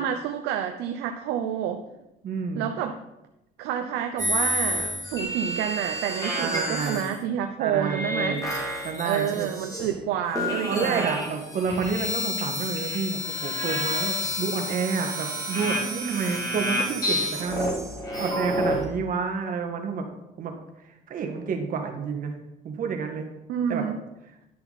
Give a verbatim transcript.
มาสู้กับจีฮักโฮแล้วกับคล้ายๆกับว่าสูสีกันน่ะแต่ในสุดมันก็ชนะจีฮักโฮจำได้ไหมจำได้เออมันอืดกว่าแรกอ่ะคนละคนที่มันก็สงสารเลยที่แบบโอ้โหเปิดมาแล้วดูอ่อนแออ่ะแบบดูแบบนี่ทำไมตัวมันไม่เก่งนะครับอ่อนแอขนาดนี้วะอะไรประมาณนั้นแบบผมแบบพระเอกมันเก่งกว่าจริงๆนะผมพูดอย่างนั้นเลยแต่แบบ